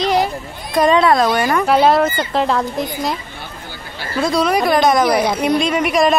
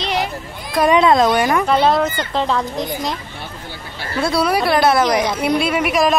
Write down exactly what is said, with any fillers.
Colour डाला हुआ है ना, कलर और शक्कर डालते इसमें, मतलब दोनों में कलर डाला हुआ है। इमली में भी कलर